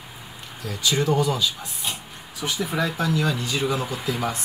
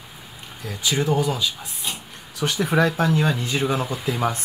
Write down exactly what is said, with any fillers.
チルド保存します。そしてフライパンには煮汁が残っています。